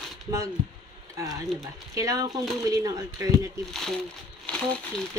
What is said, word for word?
mag, uh, ano ba, kailangan kong bumili ng alternative coffee